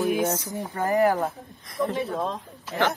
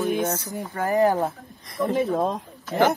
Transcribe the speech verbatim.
Criança vir pra ela é melhor, né?